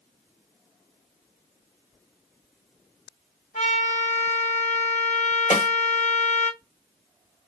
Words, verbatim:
(no speech)